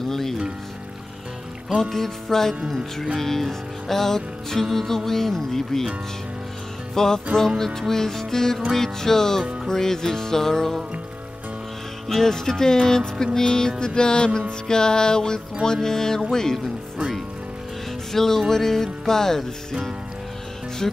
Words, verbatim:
leaves, haunted frightened trees, out to the windy beach, far from the twisted reach of crazy sorrow. Yes, to dance beneath the diamond sky with one hand waving free, silhouetted by the sea.